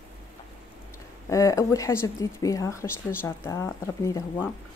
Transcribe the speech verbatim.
اول حاجه بديت بها خرجت للجاردة ضربني الهواء